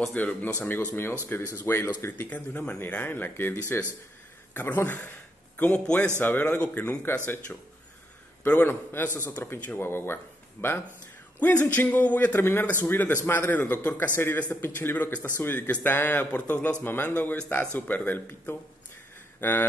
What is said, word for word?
de unos amigos míos que dices, güey, los critican de una manera en la que dices, cabrón, ¿cómo puedes saber algo que nunca has hecho? Pero bueno, eso es otro pinche guau, guau, guau. ¿Va? Cuídense un chingo, voy a terminar de subir el desmadre del doctor Caseri, de este pinche libro que está, subido, que está por todos lados mamando, güey, está súper del pito. Uh,